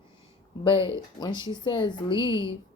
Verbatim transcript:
But when she says leave,